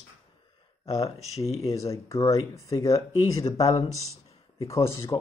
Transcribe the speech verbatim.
Uh, she is a great figure, easy to balance because she's got